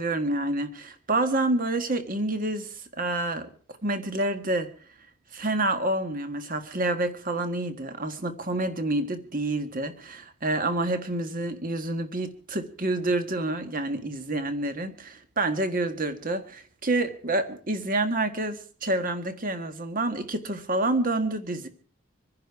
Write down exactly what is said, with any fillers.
Diyorum yani. Bazen böyle şey İngiliz e, komedileri de fena olmuyor. Mesela Fleabag falan iyiydi. Aslında komedi miydi? Değildi. E, ama hepimizin yüzünü bir tık güldürdü mü? Yani izleyenlerin. Bence güldürdü. Ki e, izleyen herkes çevremdeki en azından iki tur falan döndü dizi.